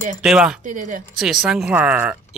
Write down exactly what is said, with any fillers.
对吧？对对对，这三块